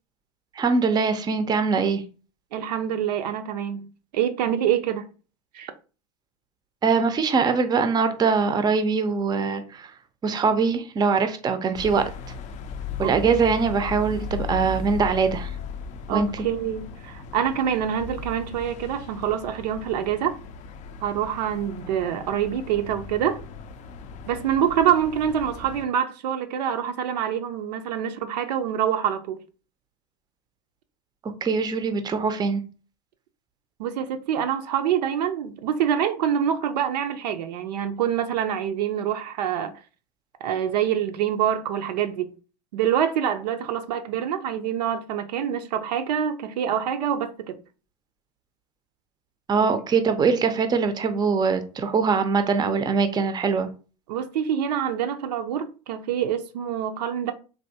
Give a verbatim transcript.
الحمد لله. ياسمين، انت عاملة ايه؟ الحمد لله، انا تمام. ايه بتعملي ايه كده؟ آه مفيش، هقابل بقى النهاردة قرايبي و... وصحابي لو عرفت او كان في وقت. والاجازة يعني بحاول تبقى من ده على ده. وانتي؟ اوكي. انا كمان انا هنزل كمان شويه كده عشان خلاص اخر يوم في الاجازه. هروح عند قرايبي تيتا وكده. بس من بكره بقى ممكن انزل مع اصحابي من بعد الشغل كده، اروح اسلم عليهم مثلا، نشرب حاجه ونروح على طول. اوكي، يوجولي بتروحوا فين؟ بصي يا ستي، انا واصحابي دايما، بصي زمان كنا بنخرج بقى نعمل حاجه، يعني هنكون مثلا عايزين نروح آه، آه، زي الدريم بارك والحاجات دي. دلوقتي لا، دلوقتي خلاص بقى كبرنا، عايزين نقعد في مكان نشرب حاجه، كافيه او حاجه وبس كده. اه اوكي. طب وايه الكافيهات اللي بتحبوا تروحوها عامة او الاماكن الحلوة؟ بصي، في هنا عندنا في العبور كافيه اسمه كالم.